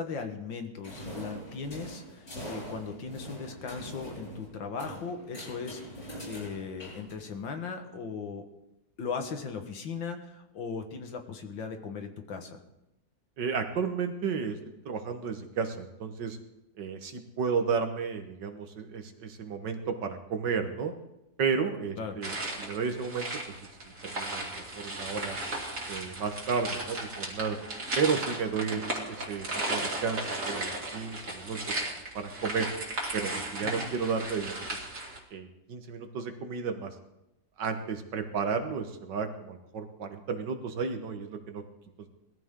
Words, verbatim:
de alimentos, la tienes eh, cuando tienes un descanso en tu trabajo, eso es eh, entre semana, o lo haces en la oficina, o tienes la posibilidad de comer en tu casa. Eh, actualmente estoy trabajando desde casa, entonces eh, sí puedo darme, digamos, e- es- ese momento para comer, ¿no? Pero este, Claro. si me doy ese momento, pues sí, sí termina a lo mejor una hora eh, más tarde, ¿no? Mi jornada. Pero sí me doy ese, ese tipo de descanso de quince minutos para comer. Pero si ya no quiero darle digamos, eh, quince minutos de comida más antes prepararlo, se va como a lo mejor cuarenta minutos ahí, ¿no? Y es lo que no, pues,